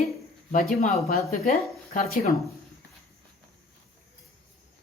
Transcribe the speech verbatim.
பஜ்ஜி மாவு பதத்துக்கு கரைச்சிக்கணும்.